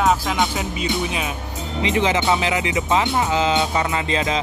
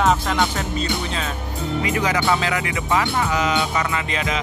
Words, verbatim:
aksen-aksen birunya. Ini juga ada kamera di depan uh, karena dia ada